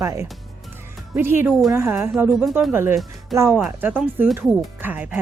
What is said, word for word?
ไปวิธีดูนะคะเราดูเบื้องต้นก่อนเลยเราอ่ะจะต้องซื้อถูกขายแพ